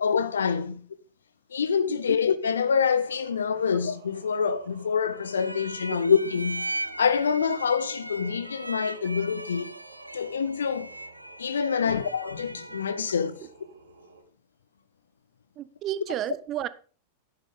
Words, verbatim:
over time. Even today, whenever I feel nervous before a, before a presentation or meeting, I remember how she believed in my ability to improve even when I doubted myself. Teachers, what?